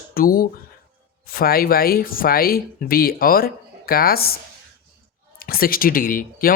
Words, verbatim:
To five I five B और कास sixty degree. क्यों?